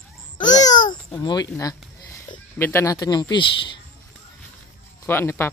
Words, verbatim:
Umuwi na. Benta natin yung fish. Kuha ni Papa.